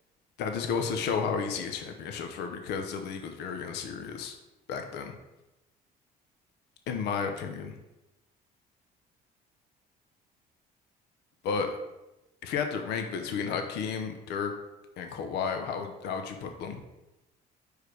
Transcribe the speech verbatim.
That just goes to show how easy a championships were because the league was very unserious back then, in my opinion. But if you had to rank between Hakeem, Dirk, and Kawhi, how how would you put them?